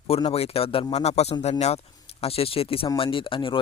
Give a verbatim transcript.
पूर्ण बघितल्याबद्दल मनापासून धन्यवाद. असे शेती संबंधित आणि